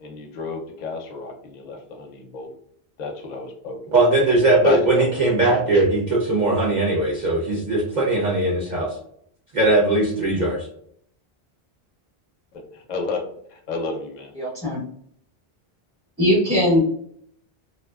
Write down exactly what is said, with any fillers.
and you drove to Castle Rock and you left the honey in Boulder. That's what I was poking. Well, then there's that, but when he came back there, he took some more honey anyway, so he's, there's plenty of honey in his house. He's got to have at least three jars. I love, I love you, man. Real time. You can